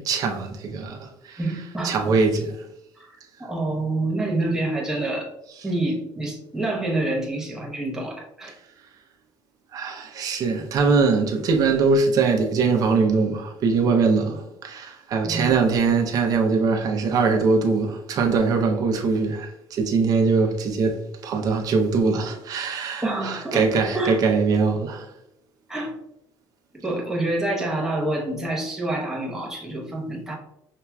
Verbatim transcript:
抢这个抢位置。哦，那你那边还真的，你你那边的人挺喜欢运动的。是，他们就这边都是在这个健身房里运动嘛，毕竟外面冷。哎呦，前两天前两天我这边还是二十多度，穿短袖短裤出去，这今天就直接跑到九度了，该改该改棉袄了。我我觉得在加拿大，如果你在室外打羽毛球，就风很大。